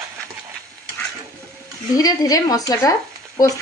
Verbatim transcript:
ধীরে ধীরে মশলাটা কষতে